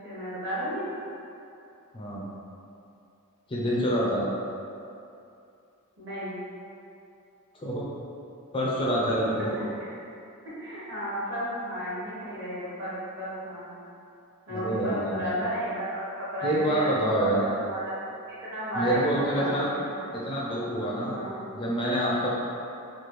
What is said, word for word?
Tenen belli. हाँ, कि दिल चुराता है? नहीं। तो पर्स चुराता है तो फिर? हाँ मतलब हाँ ये सही रहेगा, पर्स पर्स हाँ। अरे पर्स यार, चुराता है या पर्स कपड़ा एक बात खींच बताओ यार, मतलब हमारा इतना मेरे हमारे को उस दिन हाँ इतना हाँ इतना दुख हुआ ना हाँ जब मैंने आपका